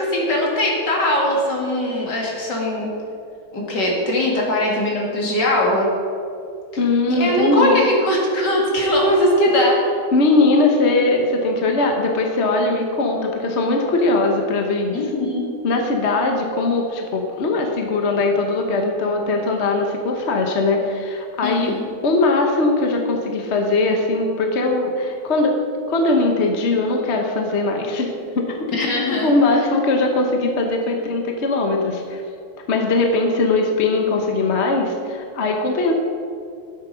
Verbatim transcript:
Assim, pelo tempo da aula, são, acho que são, o quê? trinta, quarenta minutos de aula? Hum, eu não olhei quantos, quantos quilômetros que dá. Menina, você, você tem que olhar. Depois você olha e me conta, porque eu sou muito curiosa pra ver isso. Uhum. Na cidade, como, tipo, não é seguro andar em todo lugar, então eu tento andar na ciclofaixa, né? Aí, o máximo que eu já consegui fazer, assim, porque eu, quando, quando eu me entedio, eu não quero fazer mais. O máximo que eu já consegui fazer foi trinta quilômetros. Mas, de repente, se no spinning conseguir mais, aí compensa.